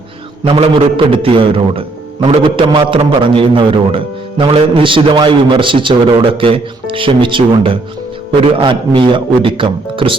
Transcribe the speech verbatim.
നമ്മളെ മുറിപ്പെടുത്തിയവരോട്, നമ്മുടെ കുറ്റം മാത്രം പറഞ്ഞിരുന്നവരോട്, നമ്മളെ നിശ്ചിതമായി വിമർശിച്ചവരോടൊക്കെ ക്ഷമിച്ചുകൊണ്ട് ഒരു ആത്മീയ ഒരുക്കം, ക്രിസ്തു